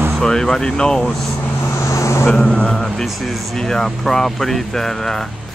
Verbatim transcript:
So everybody knows that uh, this is the uh, property that uh,